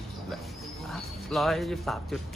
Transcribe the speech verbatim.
ร้อยยี่สิบสามจุด